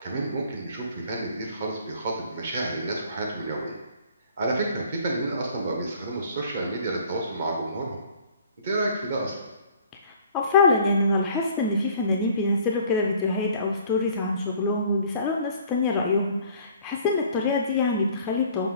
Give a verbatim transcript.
كمان ممكن نشوف في فن جديد خالص بيخاطب مشاعر الناس وحياتهم اليومية. على فكرة في فنانين أصلا بقوا بيستخدموا السوشيال ميديا للتواصل مع جمهورهم. أنت إيه رأيك في ده أصلا؟ آه فعلًا، يعني أنا لاحظت إن في فنانين بينزّلوا كده فيديوهات أو stories عن شغلهم وبيسألوا الناس التانية رأيهم، باحس إن الطريقة دي يعني بتخلّي التواصل